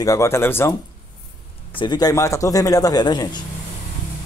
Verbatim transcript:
Liga agora a televisão. Você viu que a imagem tá toda vermelhada, velho, né, gente?